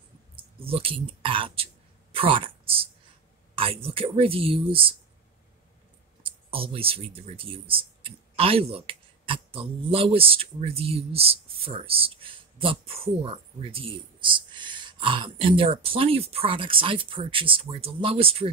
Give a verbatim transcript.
looking at products. I look at reviews, always read the reviews, and I look at the lowest reviews first, the poor reviews. Um, and there are plenty of products I've purchased where the lowest reviews